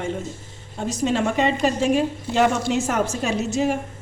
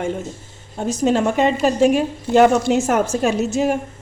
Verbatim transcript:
Boil हो जाए। अब इसमें नमक ऐड कर देंगे, या आप अपने हिसाब से कर लीजिएगा।